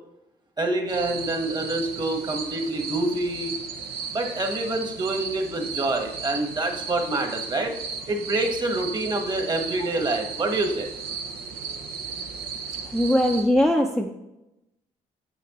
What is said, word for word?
elegant and others go completely goofy, but everyone's doing it with joy, and that's what matters, right? It breaks the routine of their everyday life. What do you say? Well, yes,